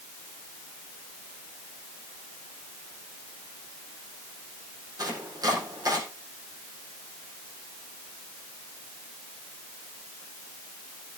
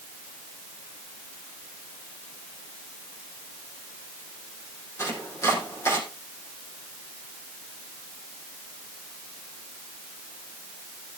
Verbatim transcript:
(no speech)